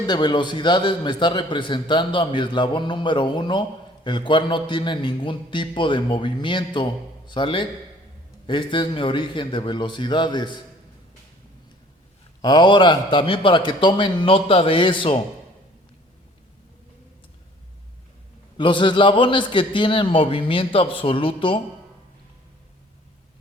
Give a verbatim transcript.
de velocidades me está representando a mi eslabón número uno, el cual no tiene ningún tipo de movimiento, ¿sale? Este es mi origen de velocidades. Ahora, también para que tomen nota de eso, los eslabones que tienen movimiento absoluto